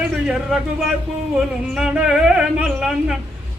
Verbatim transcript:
ఎర్రకు పువ్వులున్నాడే Mallanna